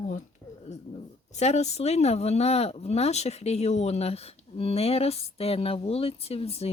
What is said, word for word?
От. Ця рослина, вона в наших регіонах не росте на вулиці взимку.